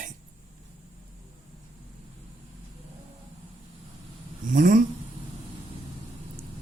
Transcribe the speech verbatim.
म्हणून